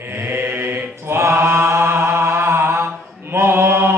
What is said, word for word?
Et toi, mon